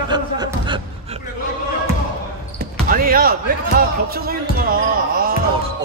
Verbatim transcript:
아니 야 왜 이렇게 다 겹쳐서 있는 거야. 아.